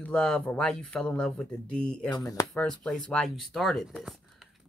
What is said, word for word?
love or why you fell in love with the D M in the first place, why you started this.